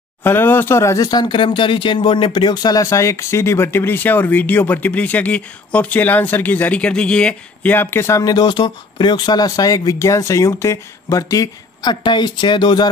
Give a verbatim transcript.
Hello दोस्तों, राजस्थान कर्मचारी चयन बोर्ड ने प्रयोगशाला सहायक सीधी भर्ती परीक्षा और वीडियो भर्ती परीक्षा की ऑफिशियल आंसर की जारी कर दी गई है। यह आपके सामने दोस्तों प्रयोगशाला सहायक विज्ञान संयुक्त भर्ती अट्ठाईस छः दो हजार